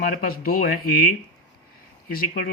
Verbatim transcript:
हमारे पास दो हैं, ए इज इक्वल टू